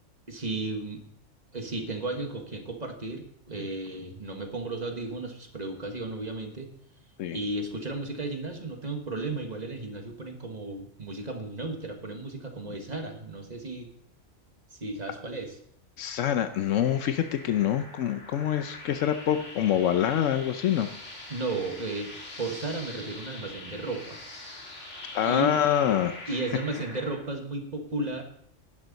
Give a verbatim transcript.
Si, eh, si tengo alguien con quien compartir, eh, no me pongo los audífonos, pues por educación obviamente, Sí, y escucho la música del gimnasio, no tengo problema. Igual en el gimnasio ponen como música muy neutra, ponen música como de Sara, no sé si, si sabes cuál es. Sara, no, fíjate que no, ¿cómo, cómo es que será pop como balada, algo así, no? No, eh, por Sara me refiero a un almacén de ropa. Y, Ah, y ese almacén de ropa es muy popular